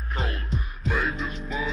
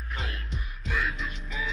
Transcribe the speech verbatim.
Famous